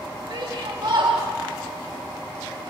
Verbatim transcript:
(no speech)